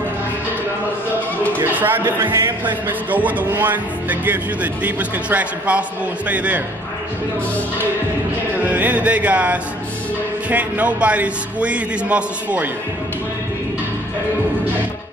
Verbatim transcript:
Yeah, try different hand placements. Go with the one that gives you the deepest contraction possible and stay there. At the end of the day, guys, can't nobody squeeze these muscles for you.